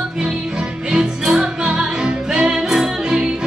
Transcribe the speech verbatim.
It's not my family.